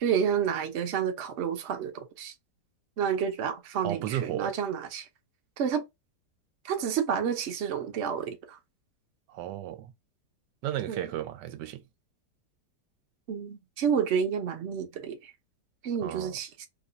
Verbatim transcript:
有点像拿一个像是烤肉串的东西，然后你就这样放哦，进去，然后不是活的。这样拿起来。对，它，它只是把那个起司融掉而已啦。哦，那那个可以嗯喝吗？还是不行？嗯，其实我觉得应该蛮腻的耶，毕竟就是嗯，起司。